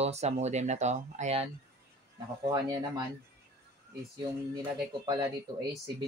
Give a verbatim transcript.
sa modem na to. Ayan, nakukuha niya naman is yung nilagay ko pala dito ay seven